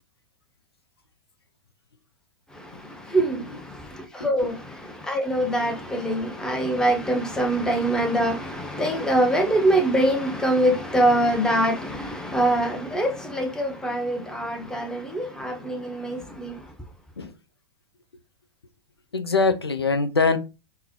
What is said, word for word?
Hmm. Oh, I know that feeling. I wiped up sometime and uh, think, uh, where did my brain come with uh, that? Uh, it's like a private art gallery happening in my sleep. Exactly, and then